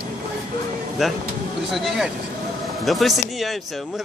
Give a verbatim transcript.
Да? Присоединяйтесь. Да присоединяемся. Мы